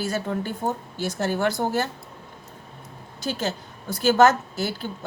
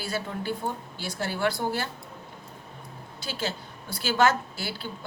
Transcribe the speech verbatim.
Is twenty four, ये इसका reverse हो गया। ठीक है, उसके बाद एट के